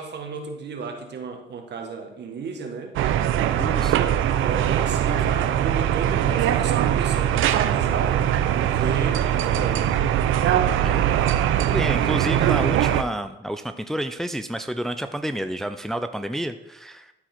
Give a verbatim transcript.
falando outro dia lá que tem uma, uma casa em Lísia, né? É, inclusive na última, a última pintura a gente fez isso, mas foi durante a pandemia, ali já no final da pandemia,